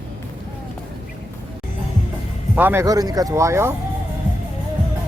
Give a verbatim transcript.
밤에 걸으니까 좋아요?